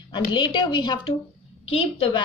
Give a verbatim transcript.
and later we have to keep the